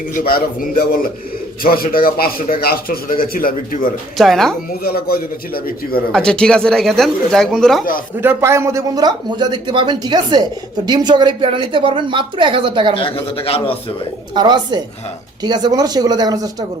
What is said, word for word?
কিন্তু বাইরে ফোন দেওয়া বললে ছশো টাকা পাঁচশো টাকা আটশো টাকা চিলা বিক্রি করে চাই না মোজালা কয়জনে চিলা বিক্রি করে আচ্ছা ঠিক আছে রেখে দেন যাই বন্ধুরা দুইটার পায়ের মধ্যে বন্ধুরা মোজা দেখতে পাবেন ঠিক আছে তো ডিম সহকারে পেয়ারা নিতে পারবেন মাত্র এক হাজার টাকার মধ্যে এক হাজার টাকা আরো আছে ভাই আরো আছে হ্যাঁ ঠিক আছে বন্ধুরা সেগুলো দেখানোর চেষ্টা করব